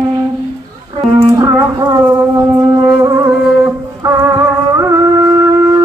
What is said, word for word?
(no speech)